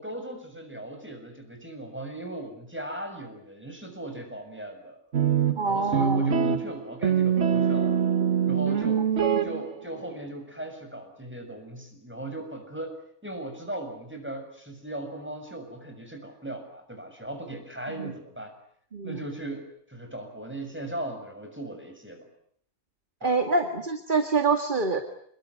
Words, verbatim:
高中只是了解了整个金融方面，因为我们家有人是做这方面的，然后所以我就明确我要干这个方向，然后就就就后面就开始搞这些东西，然后就本科，因为我知道我们这边实习要东方秀，我肯定是搞不了嘛，对吧？学校不给开那怎么办？那就去就是找国内线上的，然后做了一些吧。哎，那这这些都是